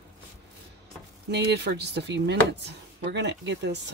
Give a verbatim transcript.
needed for just a few minutes. We're going to get this